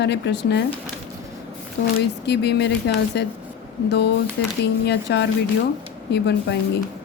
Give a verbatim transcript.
सारे प्रश्न हैं, तो इसकी भी मेरे ख्याल से दो से तीन या चार वीडियो ही बन पाएंगी।